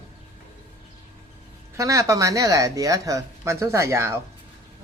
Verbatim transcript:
ข้างหน้าประมาณนี้แหละเดี๋ยวเธอมันทุกสายยาว